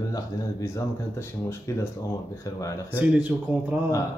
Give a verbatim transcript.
المناخ ديالنا الفيزا ما كان حتى شي مشكل، دازت الامور بخير وعلى خير. سينيتو كونطرا